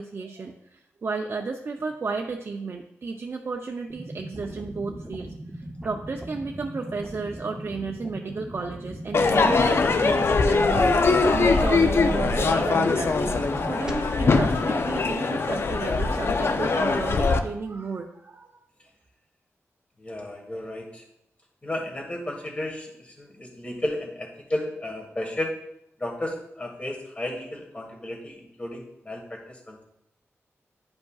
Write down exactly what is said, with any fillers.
appreciation, while others prefer quiet achievement. Teaching opportunities exist in both fields. Doctors can become professors or trainers in medical colleges. Engineers can explore careers in pharmacy or technology. Godfather sound selection. Training more. Yeah, you're right. You know, another consideration is legal and ethical uh, pressure. Doctors uh, face high legal accountability, including malpractice